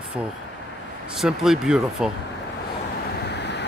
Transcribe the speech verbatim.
Simply beautiful.